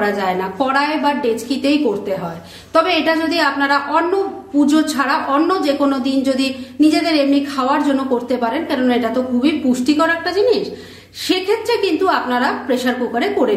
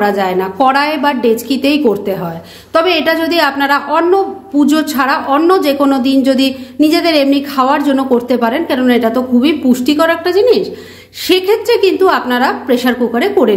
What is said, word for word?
করা যায় না, কড়াই বা ডেচকিতেই করতে হয়। তবে এটা যদি আপনারা অন্য পুজো ছাড়া অন্য যে কোনো দিন যদি নিজেদের এমনি খাওয়ার জন্য করতে পারেন, কেননা এটা তো খুবই পুষ্টিকর একটা জিনিস, সেক্ষেত্রে কিন্তু আপনারা প্রেসার কুকারে করে